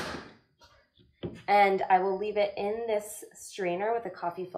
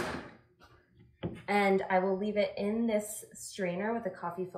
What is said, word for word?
And I will leave it in this strainer with a coffee filter.